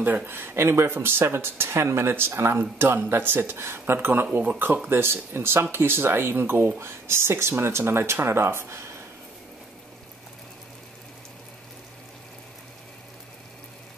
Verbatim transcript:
there anywhere from seven to ten minutes and I'm done. That's it. I'm not going to overcook this. In some cases I even go six minutes and then I turn it off.